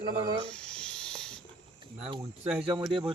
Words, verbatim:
number म्हणून नाही उंच ह्याच्यामध्ये